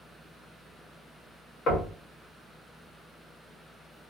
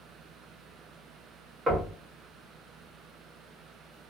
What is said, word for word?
(no speech)